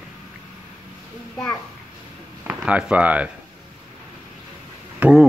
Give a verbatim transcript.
Duck. High five. Boom.